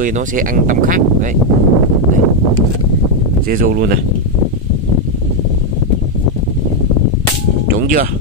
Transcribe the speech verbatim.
thì nó sẽ ăn tầm khác đấy. Zero luôn này, chuẩn chưa?